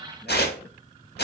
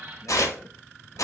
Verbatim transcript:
No